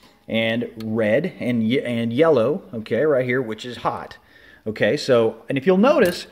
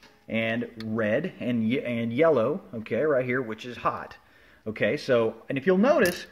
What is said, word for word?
and red and, and yellow, okay, right here, which is hot. Okay, so, and if you'll notice,